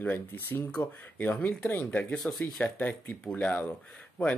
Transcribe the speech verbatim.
veinticinco y dos mil treinta, que eso sí ya está estipulado. Bueno.